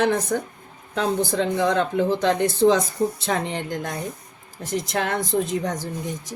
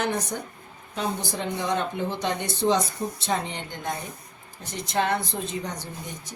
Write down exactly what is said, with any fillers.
छान असं तांबूस रंगावर आपलं होत आले. सुवास खूप छान यायलेला आहे. अशी छान सोजी भाजून घ्यायची.